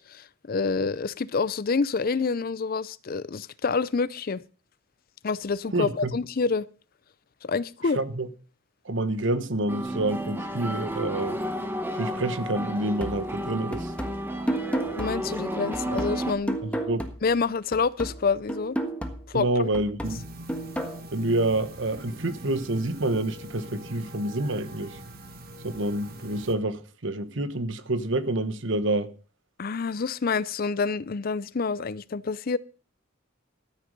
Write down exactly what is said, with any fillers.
Äh, es gibt auch so Dings, so Alien und sowas. Äh, Es gibt da alles Mögliche, was die dazu Cool, kaufen. Also und Tiere. Ist eigentlich ich cool. frage mich, ob man die Grenzen dann für halt im Spiel äh, durchbrechen kann, indem man halt da drin ist. Wie meinst du die Grenzen? Also, dass man Also, so, mehr macht als erlaubt ist, quasi so. Vor. genau, weil wenn du ja äh, entführt wirst, dann sieht man ja nicht die Perspektive vom Sim eigentlich. Sondern du wirst einfach vielleicht entführt und bist kurz weg und dann bist du wieder da. Ah, so meinst du. Und dann, und dann sieht man, was eigentlich dann passiert.